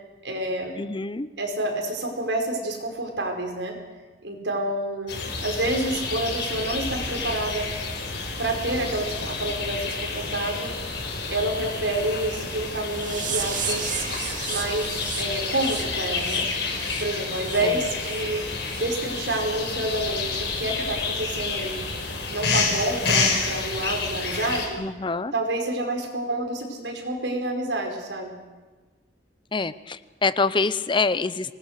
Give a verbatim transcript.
Uhum. Essa essas são conversas desconfortáveis, né. Então, às vezes, quando a pessoa não está preparada pra ter aquela dis aquela conversa desconfortável, ela prefere seguir um caminho, entre aspas, mais, eh, cômodo pra ela, né. Por exemplo, ao invés É. de destrinchar minuciosamente o que é que tá acontecendo ali, não tá bom pra pra um lado da amizade, Aham. talvez seja mais cômodo simplesmente romper a amizade, sabe. É. É, talvez, é, exis